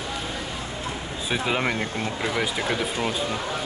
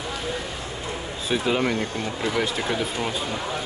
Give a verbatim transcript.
Se uită la mine cum mă privește, cât de frumos, nu?